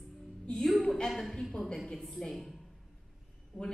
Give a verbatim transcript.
you and the people that get slain